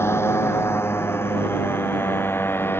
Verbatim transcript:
(no speech)